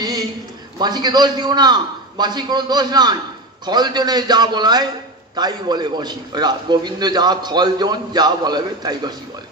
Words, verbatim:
মাসিকে দোষ দিও না, মাসি কোনো দোষ নয়। খলজনে যা বলায় তাই বলে বসি, গোবিন্দ যা খলজন যা বলাবে তাই বসি বলে।